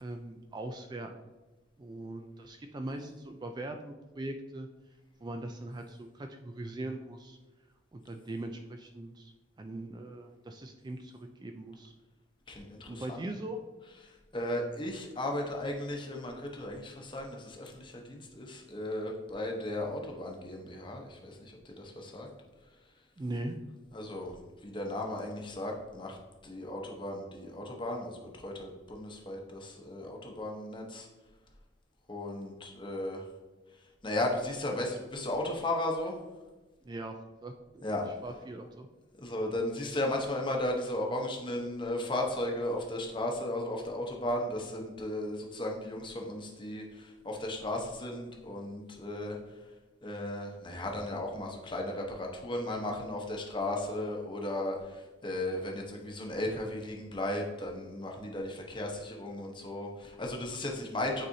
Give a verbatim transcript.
ähm, auswerten. Und das geht dann meistens so über Werteprojekte, wo man das dann halt so kategorisieren muss und dann dementsprechend an äh, das System zurückgeben muss. Klingt interessant. Und bei dir so? Äh, ich arbeite eigentlich, man könnte eigentlich fast sagen, dass es öffentlicher Dienst ist, äh, bei der Autobahn GmbH. Ich weiß nicht, ob dir das was sagt. Nee. Also, wie der Name eigentlich sagt, macht die Autobahn die Autobahn, also betreut halt bundesweit das äh, Autobahnnetz. Und, äh, naja, du siehst ja, weißt du, bist du Autofahrer so? Ja, ja. Ich war viel Auto. So, dann siehst du ja manchmal immer da diese orangenen äh, Fahrzeuge auf der Straße, also auf der Autobahn. Das sind äh, sozusagen die Jungs von uns, die auf der Straße sind und äh, äh, naja, dann ja auch mal so kleine Reparaturen mal machen auf der Straße oder äh, wenn jetzt irgendwie so ein L K W liegen bleibt, dann machen die da die Verkehrssicherung und so. Also das ist jetzt nicht mein Job.